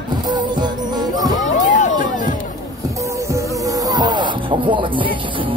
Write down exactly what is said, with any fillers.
I wanna take you to